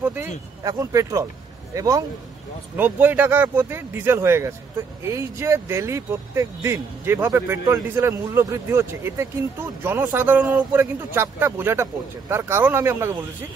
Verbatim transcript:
প্রতি এখন পেট্রোল এবং নব্বই টাকা প্রতি ডিজেল হয়ে গেছে। তো এই যে ডেলি প্রত্যেক দিন যেভাবে পেট্রোল ডিজেলের মূল্য বৃদ্ধি হচ্ছে, এতে কিন্তু জনসাধারণের উপরে কিন্তু চাপটা বোঝাটা পড়ছে। তার কারণ আমি আপনাকে বলতেছি,